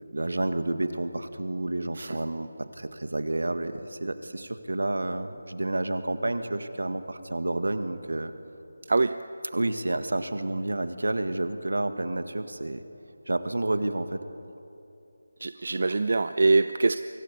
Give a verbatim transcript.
la jungle de béton partout, les gens sont vraiment pas très, très agréables et c'est là c'est sûr que là, heu, j'ai déménagé en campagne, tu vois? Je suis carrément parti en Dordogne donc heu, Ah oui, oui, c'est un c'est un changement de vie radical et j'avoue que là, en pleine nature, c'est j'ai l'impression de revivre, en fait. j'i j'imagine bien et qu'est-ce